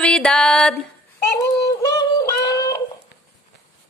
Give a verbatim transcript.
Navidad.